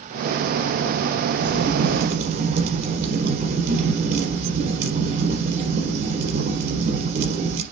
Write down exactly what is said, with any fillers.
(no speech)